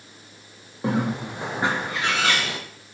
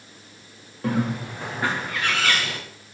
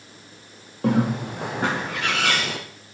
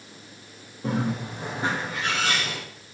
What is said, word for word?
(no speech)